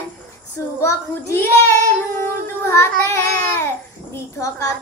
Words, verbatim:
শুভ খুজিলে মোৰ দুহাতে দি থকা